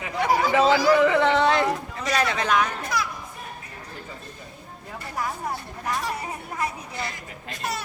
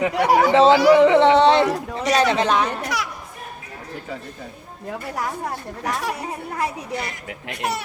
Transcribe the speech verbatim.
โดนมือเลยไม่เป็นไรเดี๋ยวไปล้างเดี๋ยวไปล้างก่อนเดี๋ยวไปล้างให้ให้ทีเดียวให้เอง